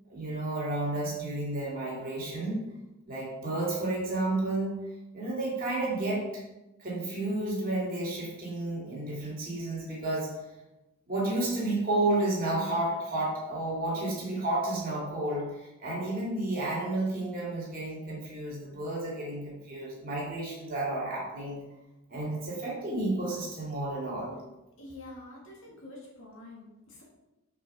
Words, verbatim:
you know, around us during their migration, like birds, for example. You know, they kind of get confused when they're shifting in different seasons because what used to be cold is now hot, hot, or what used to be hot is now cold. And even the animal kingdom is getting confused, the birds are getting confused, migrations are not happening, and it's affecting ecosystem all in all. Yeah, that's a good point.